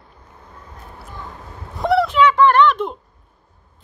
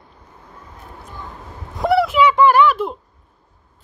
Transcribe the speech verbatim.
Como eu não tinha reparado?